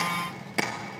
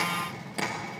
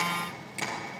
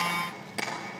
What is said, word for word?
(no speech)